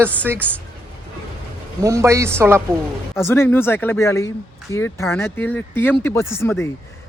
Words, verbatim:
Six Mumbai Solapur. अजून एक news ऐकायला मिळाली की ठाण्यातील टी एम टी बसेसमध्ये